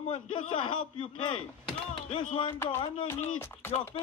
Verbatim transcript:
Someone, this no, will help you pay. No, no, this no. one go underneath your finger.